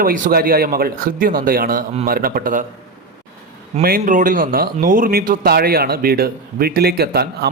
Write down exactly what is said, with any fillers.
വയസ്സുകാരിയായ മകൾ ഹൃദ്യനന്ദയാണ് മരണപ്പെട്ടത്. മെയിൻ റോഡിൽ നിന്ന് നൂറ് മീറ്റർ താഴെയാണ് വീട്. വീട്ടിലേക്കെത്താൻ